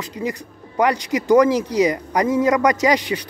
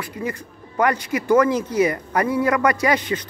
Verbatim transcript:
У них пальчики тоненькие, они не работящие, что